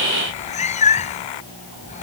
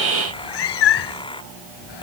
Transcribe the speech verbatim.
(no speech)